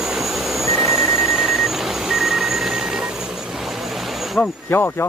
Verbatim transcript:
Vâng, kéo kéo.